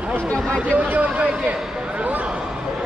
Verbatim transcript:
Можно пойти, пойти, пойти.